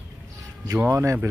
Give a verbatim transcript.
जवान है।